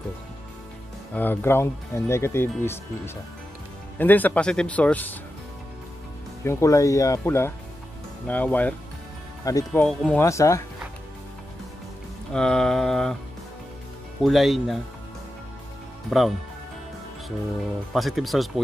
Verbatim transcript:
ko. Uh, ground and negative is iisa. And then sa positive source, yung kulay uh, pula na wire, uh, dito po ako kumuha sa uh, kulay na brown. So positive source po